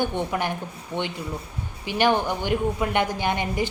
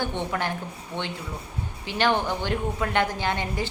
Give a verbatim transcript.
Coupon എനിക്ക് പോയിട്ടുള്ളൂ. പിന്നെ ഒരു കൂപ്പൺ ഉണ്ടാകും ഞാൻ എൻ്റെ